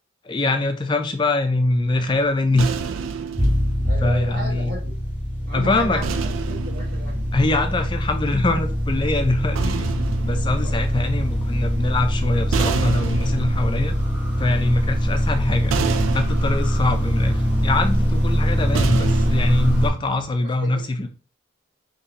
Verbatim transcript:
يعني ما تفهمش بقى يعني مخيبة مني. ايوه ايوه، عادي فيعني عادي. ما اهم حاجه افهمك. عدت باخر واحد. هي عدى على خير الحمد لله واحنا في الكلية دلوقتي. بس قصدي ساعتها يعني لما كنا بنلعب شوية بصراحة أنا والناس اللي حواليا، فيعني ما كانتش أسهل حاجة. خدت الطريق الصعب من الآخر، يعني عدت وكل حاجة تمام، بس يعني ضغط عصبي بقى ونفسي في